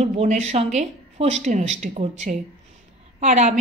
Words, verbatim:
বোনের সঙ্গে ফষ্টি নষ্টি করছে আর আমি